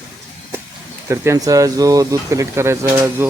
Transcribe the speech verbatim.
तर त्यांचा जो दूध कलेक्ट करायचा जो